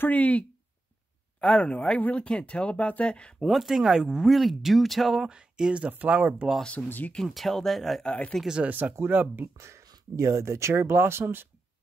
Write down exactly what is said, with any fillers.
pretty, I don't know. I really can't tell about that. But one thing I really do tell is the flower blossoms. You can tell that. I, I think it's a sakura, you know, the cherry blossoms.